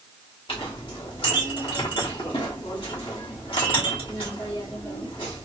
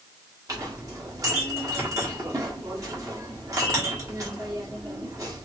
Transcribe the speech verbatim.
Pinantay yan.